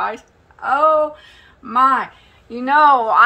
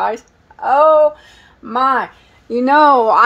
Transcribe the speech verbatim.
guys. Oh my, you know, I